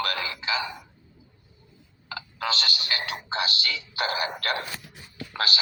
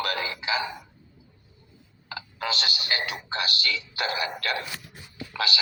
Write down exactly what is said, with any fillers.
memberikan proses edukasi terhadap masyarakat.